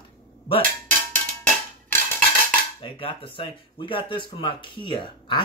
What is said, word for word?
But they got the same. We got this from IKEA. I